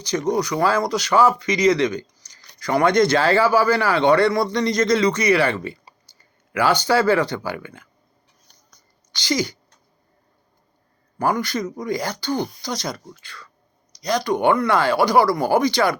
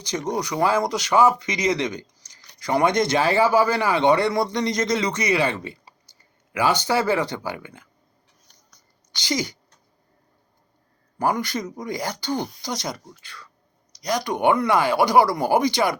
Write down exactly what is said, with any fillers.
গো, সময় মতো সব ফিরিয়ে দেবে। সমাজে জায়গা পাবে না, ঘরের মধ্যে নিজেকে লুকিয়ে রাখবে, রাস্তায় বেরোতে পারবে না। ছি, মানুষের উপরে এত অত্যাচার করছো, এত অন্যায় অধর্ম অবিচার